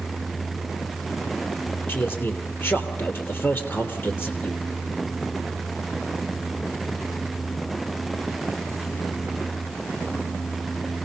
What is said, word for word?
She has been shocked out of the first confidence in me.